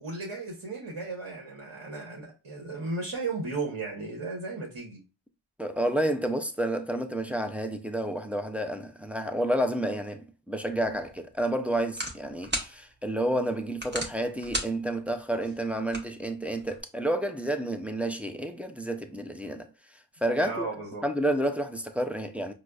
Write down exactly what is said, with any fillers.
واللي جاي السنين اللي جايه بقى يعني انا انا انا مش يوم بيوم يعني زي, زي ما تيجي. والله انت بص، طال- طالما انت ماشي على الهادي كده واحده واحده، انا انا والله العظيم بقى يعني بشجعك على كده. انا برضو عايز يعني اللي هو انا بيجي لي فتره في حياتي انت متاخر، انت ما عملتش، انت انت اللي هو جلد ذات من من لا شيء. ايه جلد ذات ابن الذين ده؟ فرجعت اه الحمد بالظبط. لله دلوقتي الواحد استقر يعني.